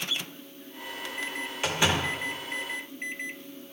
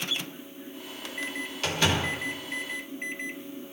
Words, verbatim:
(no speech)